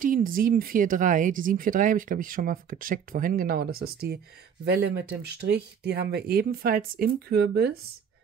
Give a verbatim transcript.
die sieben vier drei. Die sieben vier drei habe ich, glaube ich, schon mal gecheckt vorhin. Genau, das ist die Welle mit dem Strich. Die haben wir ebenfalls im Kürbis